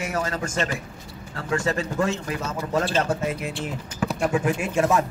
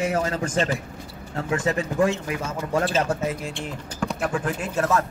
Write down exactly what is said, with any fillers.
Ngayon number seven. Number seven, Bugoy. May baka ko ng bola. Dapat tayo ngayon ni number twenty-eight, Garaban.